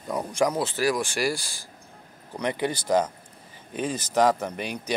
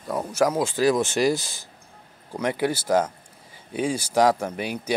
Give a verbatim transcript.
Então já mostrei a vocês como é que ele está. Ele está também